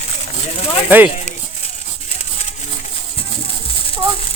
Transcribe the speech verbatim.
Hey!